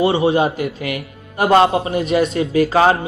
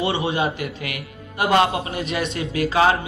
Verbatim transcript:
bore हो जाते थे, तब आप अपने जैसे बेकार